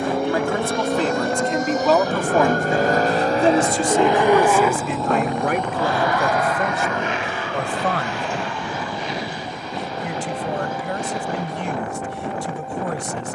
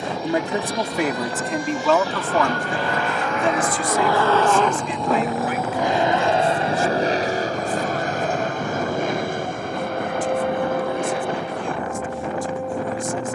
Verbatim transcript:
and my principal favorites can be well performed there, that is to say, choruses and my right collab that the Frenchmen are fond of. Heretofore, pairs have been used to the choruses